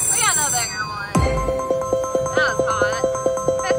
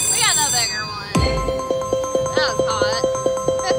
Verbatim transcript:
We got the bigger one. That was hot.